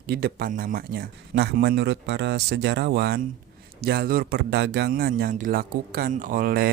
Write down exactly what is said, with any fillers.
di depan namanya. Nah, menurut para sejarawan, jalur perdagangan yang dilakukan oleh